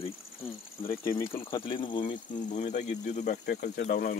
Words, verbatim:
ಅಂದ್ರೆ ಕೆಮಿಕಲ್ ಖತ್ಲಿಂದ ಭೂಮಿ ಭೂಮಿದಾಗ ಇದ್ದಿದ್ದು ಬ್ಯಾಕ್ಟೀರಿಯಾ ಕಲ್ಚರ್ ಡೌನ್ ಆಗ್ಲಿ